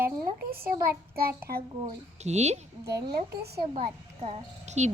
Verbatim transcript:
জানো কিছু বাটকা ঠাকুর কি জানো কিছু বাটকা কি